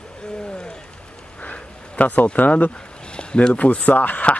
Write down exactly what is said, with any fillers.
Tá soltando, dedo pro saco.